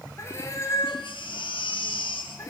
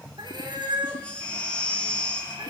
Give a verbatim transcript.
(no speech)